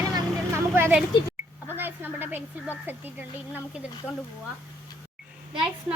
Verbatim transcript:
നമുക്ക് അത് എടുത്തിട്ട് അപ്പോൾ ഗൈസ് നമ്മുടെ പെൻസിൽ ബോക്സ് എത്തിയിട്ടുണ്ട്. ഇനി നമുക്ക് ഇത് എടുത്തുകൊണ്ട് പോവാം ഗൈസ്.